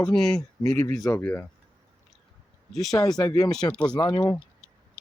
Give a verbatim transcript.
Szanowni, mili widzowie, dzisiaj znajdujemy się w Poznaniu